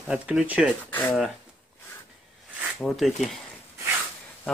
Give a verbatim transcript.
отключать э, вот эти